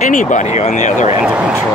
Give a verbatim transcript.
anybody on the other end of control.